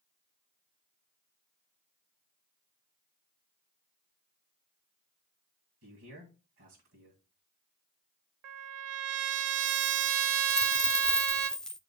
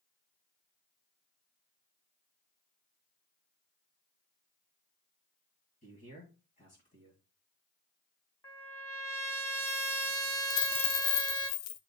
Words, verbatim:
"Do you hear?" asked the youth.